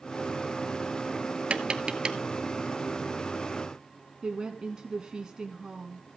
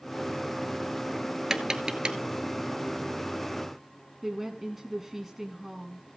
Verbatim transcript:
They went into the feasting hall.